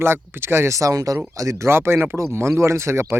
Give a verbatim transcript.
Clock పిచికారీ చేస్తూ ఉంటారు. అది డ్రాప్ అయినప్పుడు మందు అనేది సరిగా